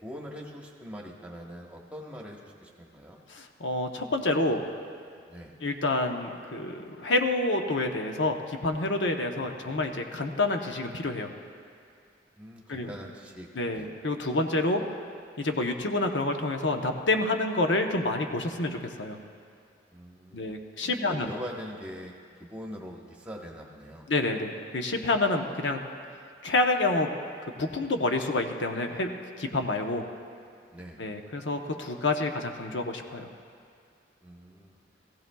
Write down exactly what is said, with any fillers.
조언을 해주고 싶은 말이 있다면은 어떤 말을 해주시고 싶은가요? 어, 첫 번째로 네. 일단 그 회로도에 대해서 기판 회로도에 대해서 정말 이제 간단한 지식은 필요해요. 음, 간단한 지식. 네. 그리고 두 번째로 이제 뭐 유튜브나 그런 걸 통해서 납땜하는 거를 좀 많이 보셨으면 좋겠어요. 음, 네. 실패하면 배워야 되는 게 기본으로 있어야 되나 보네요. 네네. 그 실패하면은 그냥 최악의 경우 그 부품도 버릴 수가 있기 때문에 회, 기판 말고. 네. 네. 그래서 그 두 가지를 가장 강조하고 싶어요.